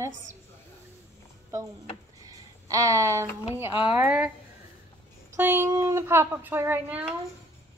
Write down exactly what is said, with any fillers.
This. Boom. Um, we are playing the pop-up toy right now.